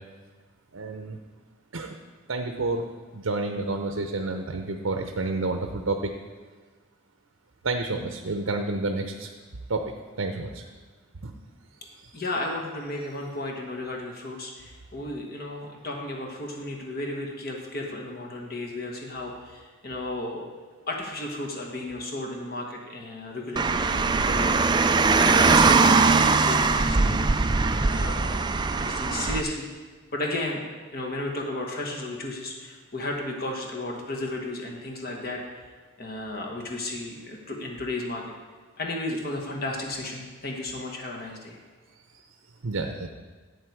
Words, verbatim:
And thank you for joining the conversation and thank you for explaining the wonderful topic. Thank you so much. We'll connect in the next topic. Thank you so much. Yeah, I wanted to make one point, you know, regarding the fruits. We, you know, talking about fruits, we need to be very, very careful, careful in the modern days. We have seen how, you know, artificial fruits are being, you know, sold in the market uh, regularly. Seriously. But again, you know, when we talk about freshness of the juices, we have to be cautious about the preservatives and things like that, uh, which we see in today's market. Anyways, it was a fantastic session. Thank you so much. Have a nice day. Yeah.